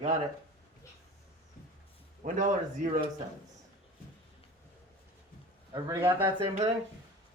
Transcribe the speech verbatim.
Got it. One dollar zero cents. Everybody got that same thing?